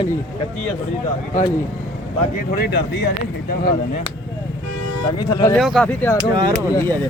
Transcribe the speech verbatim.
ਹਾਂਜੀ ਕੱਚੀ ਆ ਥੋੜੀ ਜਿਹੀ। ਹਾਂਜੀ ਬਾਕੀ ਥੋੜੀ ਡਰਦੀ ਆ ਜੇ ਇਦਾਂ ਖਾ ਲੈਂਦੇ ਆ। ਬਾਕੀ ਥੱਲੇ ਥੱਲੇੋਂ ਕਾਫੀ ਤਿਆਰ ਹੋ ਗਈ ਆ ਜੇ।